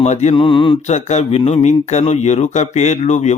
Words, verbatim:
మది నుంచక వినుమింకను ఎరుక పేర్లు